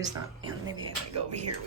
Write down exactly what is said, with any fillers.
It's not, and maybe I gotta go over here.